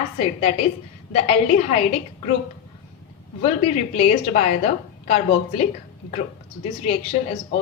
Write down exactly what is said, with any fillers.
acid, that is the aldehydic group will be replaced by the carboxylic group. So this reaction is also